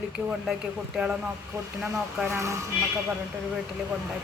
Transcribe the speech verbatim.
വീട്ടിലേക്ക് കൊണ്ടാക്കി കുട്ടികളെ നോ കുട്ടീനെ നോക്കാനാണ് എന്നൊക്കെ പറഞ്ഞിട്ടൊരു വീട്ടിൽ കൊണ്ടാക്കി.